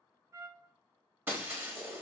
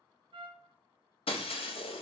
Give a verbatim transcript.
(no speech)